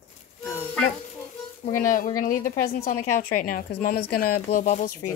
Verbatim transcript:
No, we're gonna we're gonna leave the presents on the couch right now because Mama's gonna blow bubbles for you.